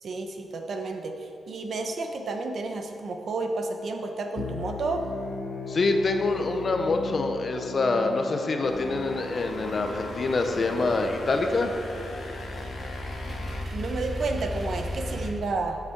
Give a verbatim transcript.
Sí, sí, totalmente. Y me decías que también tenés así como hobby, pasatiempo, estar con tu moto. Sí, tengo un- una moto, es, ah, no sé si lo tienen en, en- en Argentina, se llama Itálica. No me doy cuenta cómo es, qué cilindrada.